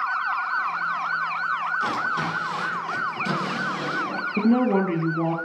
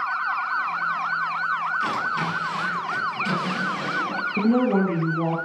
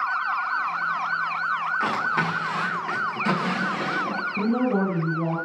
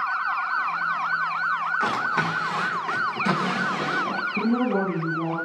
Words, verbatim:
No wonder you walk